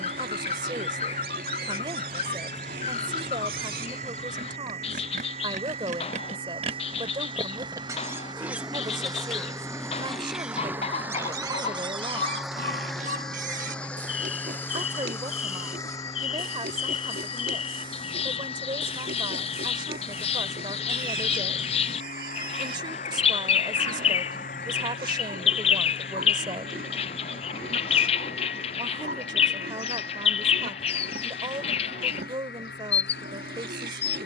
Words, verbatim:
Addie said seriously. Come in, I said, and see Belle packing the pokers and tongs. I will go in, he said, but don't come with me. He was ever so serious, and I'm sure he made me comfortable all the way along. I'll tell you what, Mamma, you may have some comfort in this, but when today's gone by, I shan't make a fuss about any other day. In truth, the squire, as he spoke, was half ashamed of the warmth of what he said. Our handkerchiefs are held up round this hut, and all the people throw themselves with their faces to